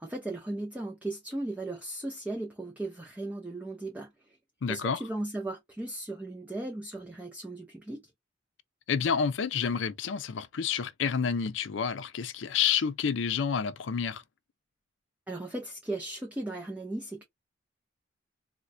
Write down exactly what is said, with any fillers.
En fait, elle remettait en question les valeurs sociales et provoquait vraiment de longs débats. Est-ce que tu D'accord. vas en savoir plus sur l'une d'elles ou sur les réactions du public? Eh bien, en fait, j'aimerais bien en savoir plus sur Hernani, tu vois. Alors, qu'est-ce qui a choqué les gens à la première? Alors en fait, ce qui a choqué dans Hernani, c'est